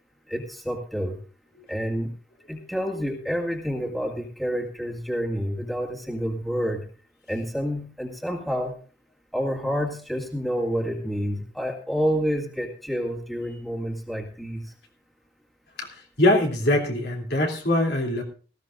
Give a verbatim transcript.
It's subtle, and it tells you everything about the character's journey without a single word. And some and somehow our hearts just know what it means. I always get chills during moments like these. Yeah, exactly. And that's why I love